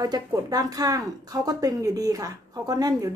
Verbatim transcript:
เราจะกดด้านข้างเขาก็ตึงอยู่ดีค่ะเขาก็แน่นอยู่